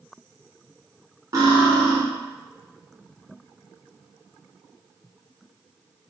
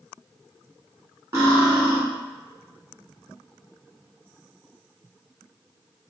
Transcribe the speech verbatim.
(no speech)